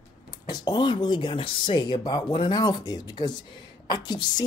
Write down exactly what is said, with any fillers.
That's all I really got to say about what an alpha is, because I keep seeing